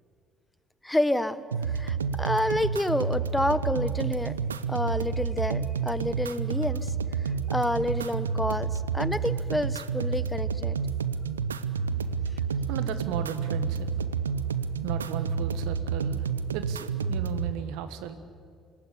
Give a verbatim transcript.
Yeah, uh, like you uh, talk a little here, a little there, a little in D Ms, a little on calls, and nothing feels fully connected. I mean, that's modern friendship. Not one full circle. It's, you know, many half circle.